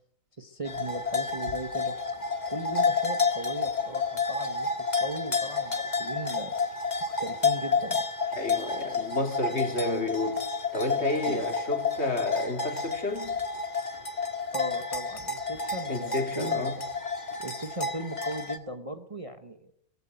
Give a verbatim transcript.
في السجن والحاجات اللي زي كده. كل دي مشاهد قوية بصراحة. طبعا المخرج قوي وطبعا الممثلين مختلفين جدا. ايوه يعني ماستر بيس زي ما بيقولوا. طب انت ايه شفت انترسبشن؟ اه طبعا انسبشن انسبشن اه انسبشن فيلم قوي جدا برضو يعني.